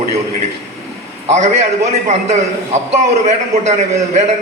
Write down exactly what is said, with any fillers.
ஒரு நிகழ்ச்சி. ஆகவே அதுபோல இப்ப அந்த அப்பா ஒரு வேடம் போட்டான வேடம்